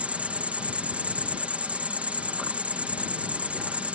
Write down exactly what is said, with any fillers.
(no speech)